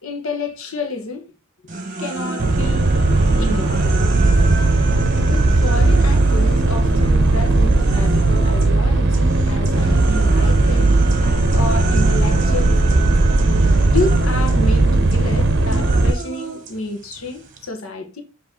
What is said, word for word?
Intellectualism cannot be ignored. With foreign influence often present political ideology as enlightenment or intellectualism, youth are made to believe that questioning mainstream society